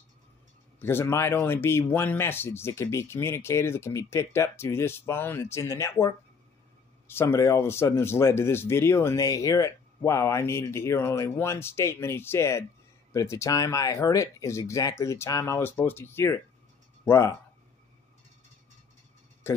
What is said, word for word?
Because it might only be one message that can be communicated, that can be picked up through this phone that's in the network. Somebody all of a sudden is led to this video and they hear it. Wow, I needed to hear only one statement he said. But at the time I heard it is exactly the time I was supposed to hear it. Wow.